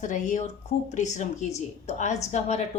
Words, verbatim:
रहिए और खूब परिश्रम कीजिए। तो आज का हमारा